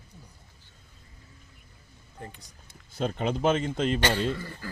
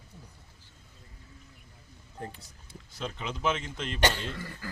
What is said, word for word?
Thank you sir. Sir, ಕಳೆದ ಬಾರಿಗಿಂತ ಈ ಬಾರಿ